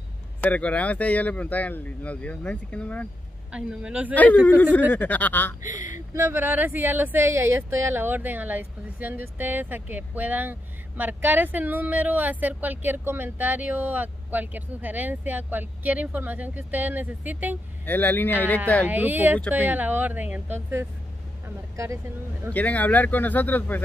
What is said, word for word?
¿Se recordaban ustedes? Yo le preguntaba en los videos, Nancy, ¿qué número? Ay, no me lo sé. Ay, no me lo sé. No, pero ahora sí ya lo sé, ya, ya estoy a la orden, a la disposición de ustedes, a que puedan marcar ese número, hacer cualquier comentario, a cualquier sugerencia, cualquier información que ustedes necesiten. Es la línea directa del grupo. Ahí estoy a la orden, entonces a marcar ese número. ¿Quieren hablar con nosotros? Pues